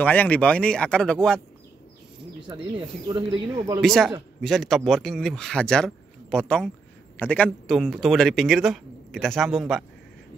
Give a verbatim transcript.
Makanya yang di bawah ini akar udah kuat. Ini bisa di ini ya, udah gede gini mau boleh bisa, bisa, bisa di top working ini hajar, potong. Nanti kan tumbuh, tumbuh dari pinggir tuh, kita sambung Pak.